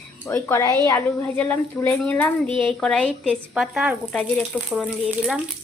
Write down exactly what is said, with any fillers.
ওই কড়াইয়ে আলু ভেজালাম, তুলে নিলাম, দিয়ে এই কড়াইয়ে তেজপাতা আর গোটা জিরে একটু ফোড়ন দিয়ে দিলাম।